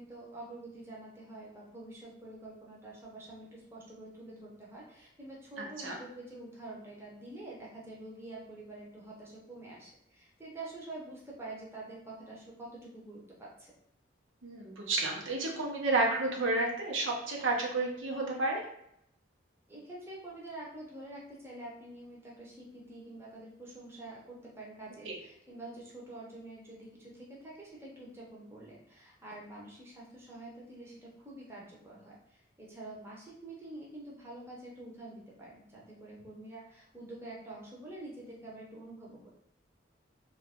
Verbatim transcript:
তো অগ্রগতি জানাতে হয় বা ভবিষ্যৎ পরিকল্পনাটা সবার সামনে একটু স্পষ্ট করে তুলে ধরতে হয় কিংবা ছোট আচ্ছা। উদ্যোগের যে উদাহরণটা এটা দিলে দেখা যায় রোগী আর পরিবারের একটু হতাশা কমে আসে। তো এতে আসলে সবাই বুঝতে পারে যে তাদের কথাটা আসলে কতটুকু গুরুত্ব পাচ্ছে। হুম, বুঝলাম। তো এই যে কর্মীদের আগ্রহ ধরে রাখতে সবচেয়ে কার্যকরী কি হতে পারে? এক্ষেত্রে কর্মীদের আগ্রহ ধরে রাখতে চাইলে আপনি নিয়মিত একটা স্বীকৃতি কিংবা তাদের প্রশংসা করতে পারেন কাজের, জি। কিংবা হচ্ছে ছোট অর্জনের যদি কিছু থেকে থাকে সেটা একটু উদযাপন করলেন। আর মানসিক স্বাস্থ্য সহায়তা দিলে সেটা খুবই কার্যকর হয়। এছাড়াও মাসিক মিটিং এ কিন্তু ভালো কাজের একটা উদাহরণ দিতে পারেন, যাতে করে কর্মীরা উদ্যোগের একটা অংশ বলে নিজেদেরকে আবার একটু অনুভবও করতে